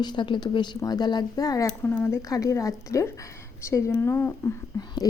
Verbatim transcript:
বেশি থাকলে তো বেশি ময়দা লাগবে। আর এখন আমাদের খালি রাত্রের, সেই জন্য